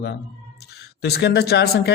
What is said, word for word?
तो इसके अंदर चार संख्या